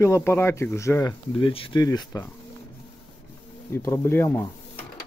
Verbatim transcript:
Купил аппаратик джи две тысячи четыреста. И проблема